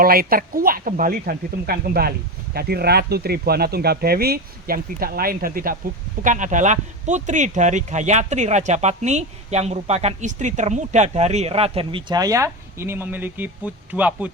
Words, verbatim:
mulai terkuak kembali dan ditemukan kembali. Jadi Ratu Tribhuwana Tunggadewi yang tidak lain dan tidak bu bukan adalah putri dari Gayatri Rajapatni yang merupakan istri termuda dari Raden Wijaya. Ini memiliki put dua putri.